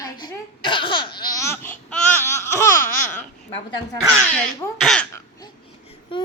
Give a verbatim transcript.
ଖାଇଥିବେ। ବାବୁ ତାଙ୍କ ସାଙ୍ଗେ ଖେଳିବୁ।